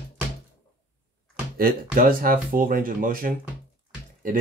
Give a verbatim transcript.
It does have full range of motion.